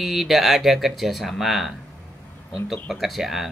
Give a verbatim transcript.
Tidak ada kerjasama untuk pekerjaan.